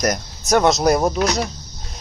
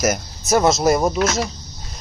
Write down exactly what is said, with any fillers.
Це важливо дуже.